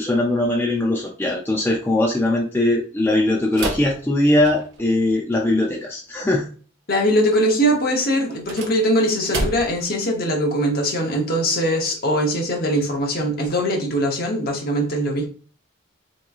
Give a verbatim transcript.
suenan de una manera y no lo son. Ya, entonces como básicamente la bibliotecología estudia eh, las bibliotecas. La bibliotecología puede ser, por ejemplo, yo tengo licenciatura en Ciencias de la Documentación, entonces, o en Ciencias de la Información. Es doble titulación, básicamente es lo mismo.